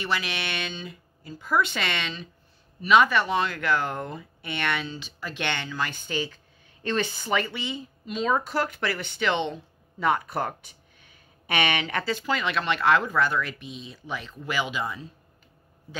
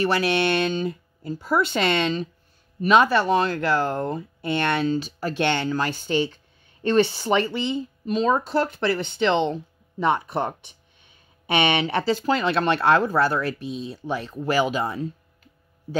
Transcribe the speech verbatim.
We went in in person not that long ago, and again, my steak, it was slightly more cooked, but it was still not cooked. And at this point, like, I'm like, I would rather it be, like, well done than